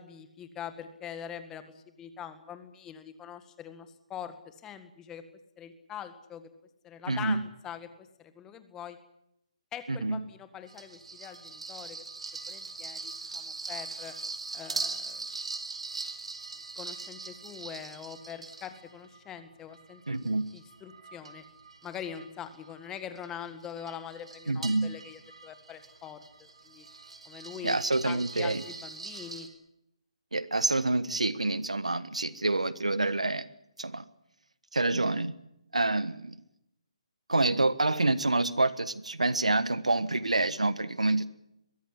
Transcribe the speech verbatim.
qualifica, perché darebbe la possibilità a un bambino di conoscere uno sport semplice, che può essere il calcio, che può essere la Mh-mh. danza, che può essere quello che vuoi, e quel Mh-mh. bambino palesare quest'idea al genitore che spesso e volentieri, diciamo, per, ehm conoscenze sue o per scarse conoscenze o assenza di di Mh-mh. istruzione, magari non sa, dico, non è che Ronaldo aveva la madre premio Mh-mh. Nobel che gli ha detto vai a fare sport, quindi come Eh, lui tanti altri assolutamente bambini. Eh, assolutamente sì, quindi insomma sì, ti devo ti devo dare le insomma, c'hai ragione. Ehm, come hai detto, alla fine insomma lo sport se ci pensi è anche un po' un privilegio, no, perché come t